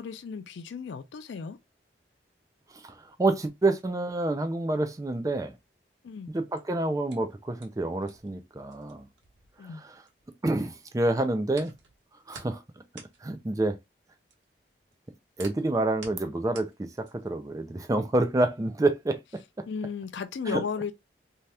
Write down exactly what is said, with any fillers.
를 쓰는 비중이 어떠세요? 어 집에서는 한국말을 쓰는데 음. 이제 밖에 나가면 뭐 백 퍼센트 영어를 쓰니까 음. 예 하는데 인제 애들이 말하는 걸 이제 못 알아듣기 시작하더라고요. 애들이 영어를 하는데. 음 같은 영어를